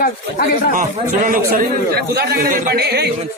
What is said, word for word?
చూడండి ఒకసారి.